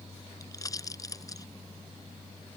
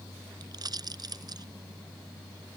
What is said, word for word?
(no speech)